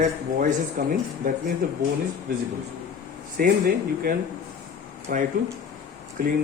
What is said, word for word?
voice is coming, that means the bone is visible. Same way you can try to clean